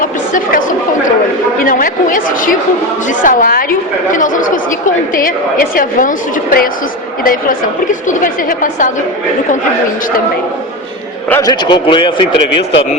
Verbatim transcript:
ela precisa ficar sob controle. E não é com esse tipo de salário que nós vamos conseguir conter esse avanço de preços e da inflação, porque isso tudo vai ser repassado para o contribuinte também. Para a gente concluir essa entrevista